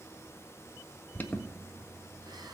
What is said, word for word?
(no speech)